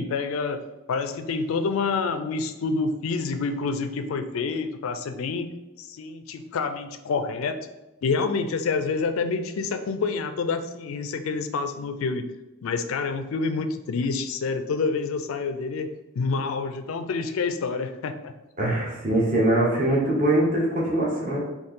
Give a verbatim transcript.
pega, parece que tem todo uma, um estudo físico, inclusive, que foi feito para ser bem cientificamente correto. E realmente, assim, às vezes é até bem difícil acompanhar toda a ciência que eles passam no filme. Mas, cara, é um filme muito triste, sério. Toda vez eu saio dele mal, de tão triste que é a história. Sim, sim, mas é um filme muito bom e não teve continuação.